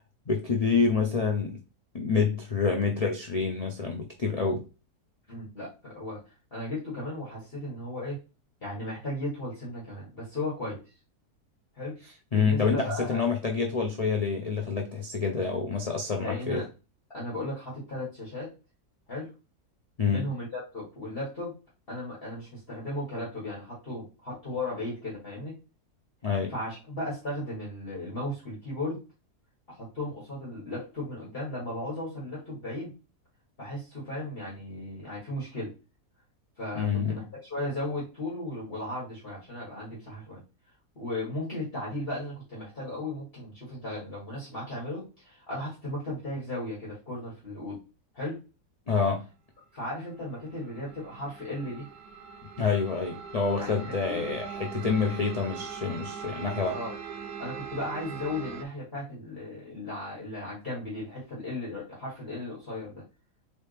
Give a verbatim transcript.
بالكتير مثلا متر متر عشرين مثلا بالكتير قوي. مم. لا هو انا جبته كمان وحسيت ان هو ايه، يعني محتاج يطول سنة كمان، بس هو كويس. حلو. امم طب بالنسبة انت حسيت ان هو بقى، محتاج يطول شويه ليه؟ ايه اللي خلاك تحس كده او مثلا اثر معاك في لان ايه؟ انا بقول لك حاطط ثلاث شاشات. حلو. امم منهم اللابتوب، واللابتوب انا م- انا مش مستخدمه كلابتوب، يعني حاطه حاطه ورا بعيد كده، فاهمني؟ اي. فعشان بقى استخدم ال- الماوس والكيبورد، احطهم قصاد اللابتوب من قدام، لما بعوز اوصل لللابتوب بعيد بحسه، فاهم يعني، يعني في مشكلة. فكنت امم محتاج شوية ازود طوله والعرض شوية عشان ابقى عندي مساحة شوية. وممكن التعديل بقى اللي انا كنت محتاجه قوي، ممكن تشوف انت لو مناسب معاك اعمله. انا حاطط المكتب بتاعي في زاوية كده في كورنر في الأوضة. حلو. اه. فعارف انت المكاتب اللي هي بتبقى حرف ال دي؟ ايوه ايوه، لو يعني واخد آه، حتتين من الحيطه، مش مش ناحيه واحده. اه انا كنت بقى عايز ازود الناحيه بتاعت ال- اللي ع- اللي على الجنب دي، الحته ال حرف ال القصير ده.